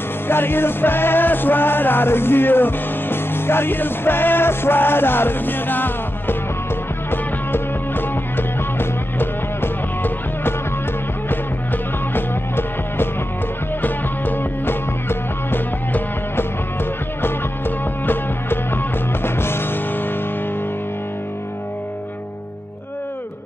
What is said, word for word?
Gotta get a fast ride out of here. Gotta get a fast ride out of here now.